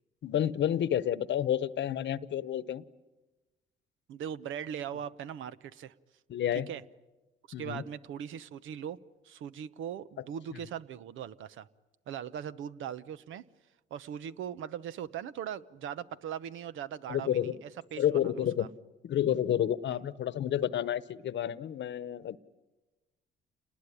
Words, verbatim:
बंद बनती कैसे है बताओ, हो सकता है हमारे यहाँ कुछ और बोलते हो। देखो ब्रेड ले आओ आप, है ना, मार्केट से। ले आए। ठीक है। उसके बाद में थोड़ी सी सूजी लो। सूजी को दूध के साथ भिगो दो हल्का सा, मतलब हल्का सा दूध डाल के उसमें। और सूजी को मतलब जैसे होता है ना, थोड़ा ज्यादा पतला भी नहीं और ज्यादा गाढ़ा रुको भी नहीं, ऐसा पेस्ट रुको बना रुको दो रुको उसका। रुको रुको रुको, आपने थोड़ा सा मुझे बताना है इस चीज के बारे में। मैं अब